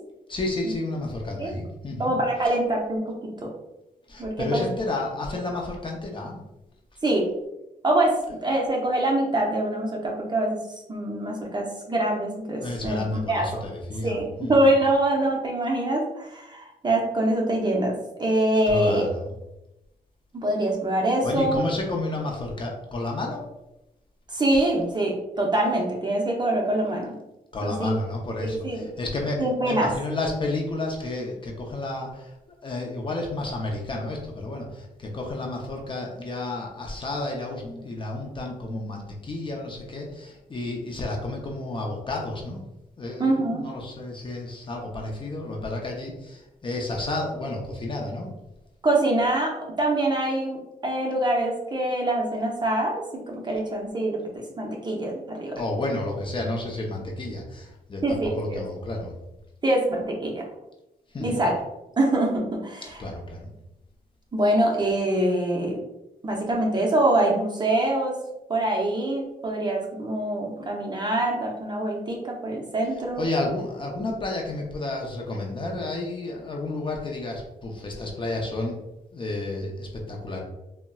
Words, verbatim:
Sí, sí, sí, una mazorca de ¿sí? ahí. Como para calentarte un poquito. Porque Pero es pues entera, hacen la mazorca entera. sí, o pues eh, se coge la mitad de una mazorca porque a veces son mazorcas grandes, entonces Es no grande, te por eso te hago. decía. Sí, Mm. bueno, no te imaginas, ya con eso te llenas. Eh, Claro. podrías probar Oye, ¿y cómo eso. se come una mazorca? ¿Con la mano? Sí, sí, totalmente, tienes que comerlo con la mano. Con Eso la mano, sí, ¿no? Por sí, eso. sí, Es que me, sin me imagino penas. en las películas que, que cogen la... eh, igual es más americano esto, pero bueno, que cogen la mazorca ya asada y la, us- y la untan como mantequilla o no sé qué, y, y se la comen como abocados, ¿no? Eh, Ujú. no sé si es algo parecido, lo que pasa es que allí es asada, bueno, cocinada, ¿no? Cocinada, también hay eh, lugares que las hacen asadas y como que le echan, sí, lo que te dices, mantequilla arriba. O bueno, lo que sea, no sé si es mantequilla, yo Sí, tampoco sí, lo sí es, tengo claro. sí es mantequilla y sal. Claro, claro. Bueno, eh, básicamente eso, hay museos por ahí, podrías como caminar, darte una vueltica por el centro. Oye, ¿algún- ¿alguna playa que me puedas recomendar? ¿Hay algún lugar que digas, puf, estas playas son eh, espectaculares?